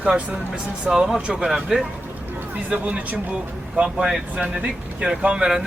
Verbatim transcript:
karşılanılmasını sağlamak çok önemli. Biz de bunun için bu kampanyayı düzenledik. Bir kere kan verenler